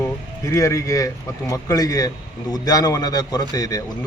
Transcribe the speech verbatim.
ಹಿರಿಯರಿಗೆ ಮತ್ತು ಮಕ್ಕಳಿಗೆ ಒಂದು ಉದ್ಯಾನವನದ ಕೊರತೆ ಇದೆ. ಒಂದು